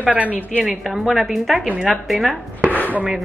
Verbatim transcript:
Para mí tiene tan buena pinta que me da pena comer.